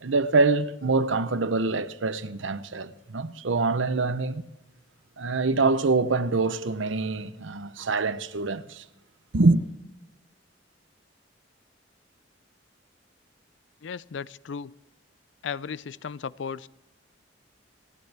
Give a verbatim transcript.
they felt more comfortable expressing themselves, you know. So online learning, uh, it also opened doors to many uh, silent students. Yes, that's true. Every system supports